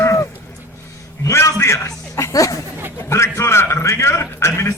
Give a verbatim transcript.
Buenos días. Directora Ringer, administración.